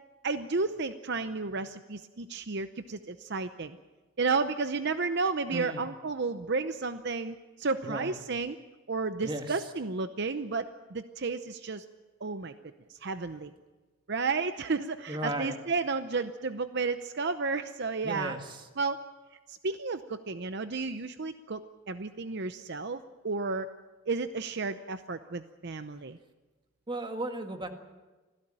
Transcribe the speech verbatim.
I do think trying new recipes each year keeps it exciting. You know, because you never know, maybe your Mm. uncle will bring something Yeah. surprising or Yes. disgusting looking, but the taste is just, oh my goodness, heavenly. Right? So, as they Right. say, don't judge the book by its cover. So, yeah. Yes. Well, speaking of cooking, you know, do you usually cook everything yourself or is it a shared effort with family? Well, I want to go back.